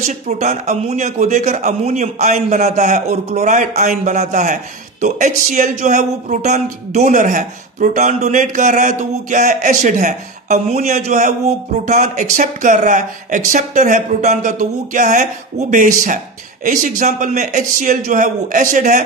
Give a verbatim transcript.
Proton ammonia को देकर ammonium ion बनाता है और क्लोराइड आयन बनाता है। तो एच सी एल जो है वो प्रोटॉन डोनर है, प्रोटॉन डोनेट कर रहा है तो वो क्या है, एसिड है। अमोनिया जो है वो प्रोटॉन एक्सेप्ट कर रहा है, एक्सेप्टर है प्रोटॉन का, तो वो क्या है, वो बेस है। इस एग्जांपल में एच सी एल जो है वो एसिड है